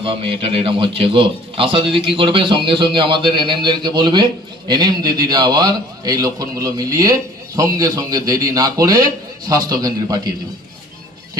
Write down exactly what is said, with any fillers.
বা মেয়েটার এরম হচ্ছে গো। আশা দিদি কি করবে, সঙ্গে সঙ্গে আমাদের এনএমদেরকে বলবে, এনএম দিদিরা আবার এই লক্ষণগুলো মিলিয়ে সঙ্গে সঙ্গে দেরি না করে স্বাস্থ্যকেন্দ্রে পাঠিয়ে দেবে।